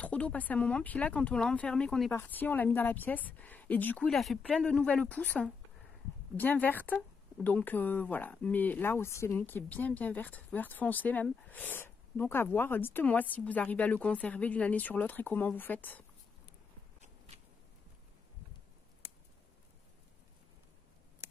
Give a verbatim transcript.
trop d'eau passé un moment. Puis là, quand on l'a enfermé, qu'on est parti, on l'a mis dans la pièce. Et du coup, il a fait plein de nouvelles pousses, bien vertes. Donc euh, voilà. Mais là aussi, il y en a une qui est bien, bien verte, verte foncée même. Donc à voir. Dites-moi si vous arrivez à le conserver d'une année sur l'autre et comment vous faites.